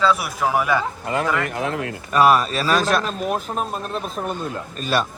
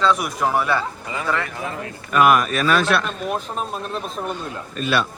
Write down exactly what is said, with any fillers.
സൂക്ഷിച്ചോണോ അല്ലേ? ആ എന്നാ മോഷണം അങ്ങനത്തെ പ്രശ്നങ്ങളൊന്നും ഇല്ല ഇല്ല